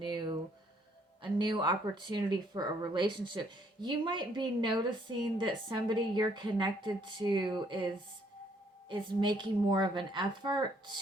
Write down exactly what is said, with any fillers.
new a new opportunity for a relationship. You might be noticing that somebody you're connected to is is making more of an effort